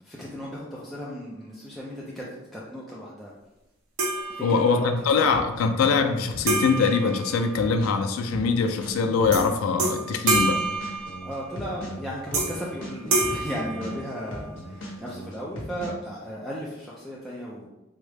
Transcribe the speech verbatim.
فكره ان هو بياخد تصويرها من من السوشيال ميديا دي كانت كانت نقطه لوحدها. هو فكره هو كان مثلا. طالع كان طالع بشخصيتين تقريبا، شخصية بيتكلمها على السوشيال ميديا والشخصية اللي هو يعرفها التخين بقى. اه طلع يعني كان هو اتكسف يقول يعني يوريها نفسه في الاول، فالف شخصيه تانية